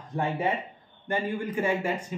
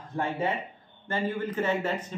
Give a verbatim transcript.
like that, then you will crack that